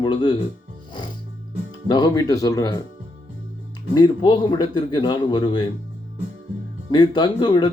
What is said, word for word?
பொழுது நகோமிட்ட சொல்ற, நீர் போகும் இடத்திற்கு நானும் வருவேன், நீர் தங்கும் இடத்திற்கு